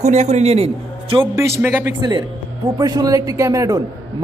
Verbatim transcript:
এখনই এখনই নিয়ে নিন চব্বিশ মেগাপিক্সেলের প্রফেশনাল একটি ক্যামেরা ড্রোন।